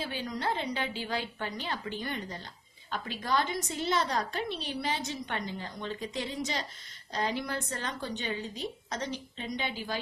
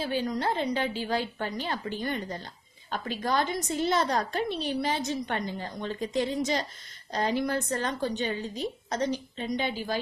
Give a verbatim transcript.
வேணும்னா ரெண்டா டிவைட் பண்ணி அப்படியும் எழுதலாம். அப்படி கார்டன்ஸ் இல்லாத ஆட்கள் நீங்க இமேஜின் பண்ணுங்க, உங்களுக்கு தெரிஞ்ச அனிமல்ஸ் எல்லாம் கொஞ்சம் எழுதி அதை ரெண்டா டிவைட்